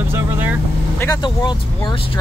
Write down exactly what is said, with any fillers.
over there. They got the world's worst